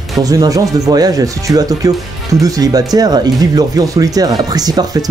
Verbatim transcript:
Dans une agence de voyage située à Tokyo, tous deux célibataires, ils vivent leur vie en solitaire, apprécient parfaitement